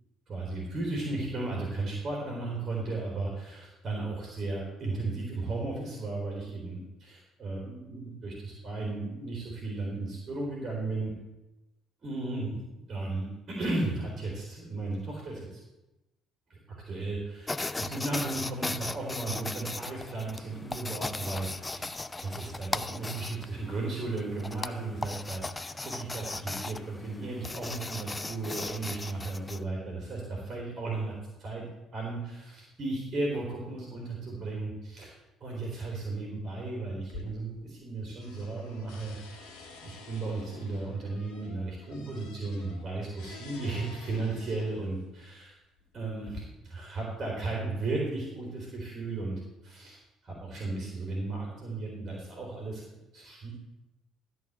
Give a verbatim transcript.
quasi physisch nicht mehr, also keinen Sport mehr machen konnte, aber dann auch sehr intensiv im Homeoffice war, weil ich eben äh, durch das Bein nicht so viel dann ins Büro gegangen bin. Dann hat jetzt meine Tochter jetzt aktuell das Gymnasium bekommen, das hat auch mal so eine Tagesplan ein bisschen geworden, weil das ist dann auch eine Geschichte zwischen Grundschule und Gymnasium, das heißt, da gucke ich, dass ich hier kombiniere ich auch mit meiner Schule, Englisch mache und so weiter. Das heißt, da fängt auch noch eine Zeit an, die ich irgendwo gucken muss, unterzubringen. Und jetzt habe ich so nebenbei, weil ich immer so ein bisschen mir schon Sorgen mache, ich bin bei uns in der Unternehmung in einer recht hohen Position und weiß, wo es hingeht finanziell und ähm, habe da kein wirklich gutes Gefühl und habe auch schon ein bisschen über den Markt sondiert und da ist auch alles